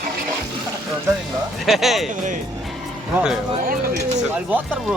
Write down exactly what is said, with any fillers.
వాళ్ళు పోతారు బ్రో.